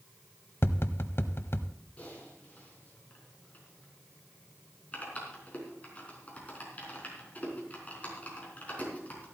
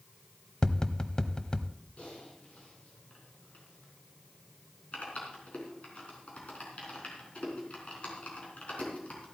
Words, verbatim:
(no speech)